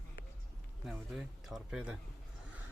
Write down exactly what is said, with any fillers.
نموده تارپیده